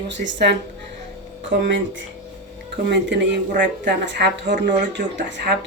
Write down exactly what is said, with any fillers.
siisaan comment comment na iigu reebtaan asxaabta hor noola joogta asxaabta